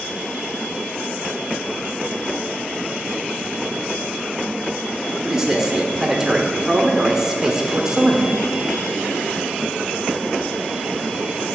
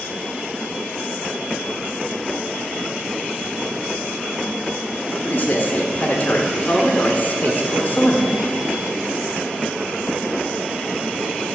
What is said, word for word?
Is this a planetary phone or a spaceport phone?